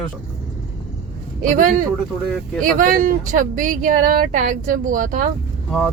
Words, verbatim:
even even छब्बीस ग्यारह attack जब हुआ था हाँ